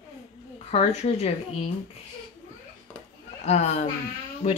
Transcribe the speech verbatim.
cartridge of ink, um, which